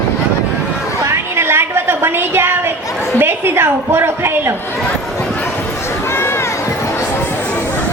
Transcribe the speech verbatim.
પાણીના લાડવા તો બની ગયા, હવે બેસી જાઓ, પોરો ખાઈ લો.